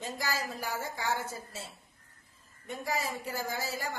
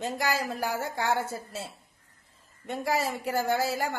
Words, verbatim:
வெங்காயம் இல்லாத கார சட்னி. வெங்காயம் விற்கிற விலையில